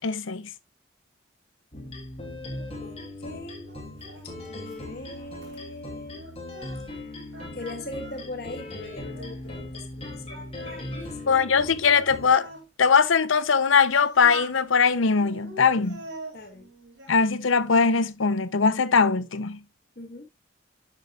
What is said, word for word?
es seis. Quería seguirte por ahí, pero ya no tengo preguntas. Pues yo si quieres te puedo, te voy a hacer entonces una yo para irme por ahí mismo yo. ¿Está bien? Está bien. A ver si tú la puedes responder. Te voy a hacer esta última. Uh-huh.